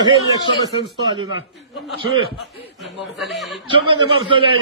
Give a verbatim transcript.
Якщо ви син Сталіна. Чи ви? Чи в мене мавзолей?